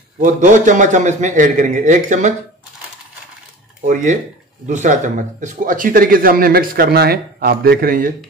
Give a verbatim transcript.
वो दो चम्मच हम इसमें ऐड करेंगे, एक चम्मच और ये दूसरा चम्मच। इसको अच्छी तरीके से हमने मिक्स करना है। आप देख रहे हैं ये